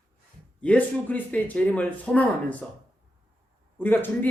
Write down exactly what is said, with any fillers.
예수 그리스도의 재림을 소망하면서 우리가 준비